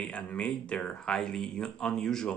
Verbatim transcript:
and made their highly unusual